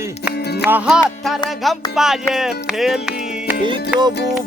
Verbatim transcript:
মাহাতার ঘাম পায়ে ফেলি তবু